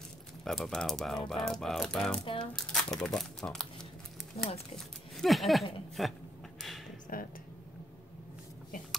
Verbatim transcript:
Bow, bow, bow, bow, bow, bow, bow. Bow, bow, bow. Oh. No, that's good. Okay. There's that. Yeah.